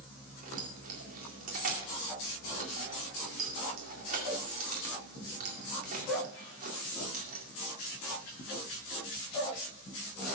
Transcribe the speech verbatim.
(no speech)